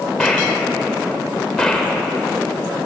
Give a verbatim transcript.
(no speech)